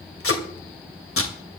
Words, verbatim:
(no speech)